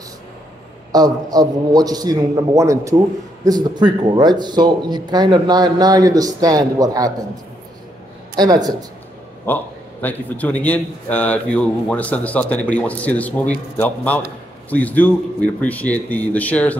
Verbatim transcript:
of of what you see in number one and two. This is the prequel, right? So you kind of now now you understand what happened, and that's it. Well, thank you for tuning in. Uh, if you want to send this out to anybody who wants to see this movie to help them out, please do. We'd appreciate the the shares.